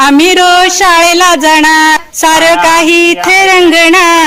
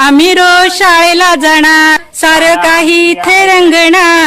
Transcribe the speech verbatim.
आम्ही रोज शाळेला जाणार, सारं काही इथे रंगणार.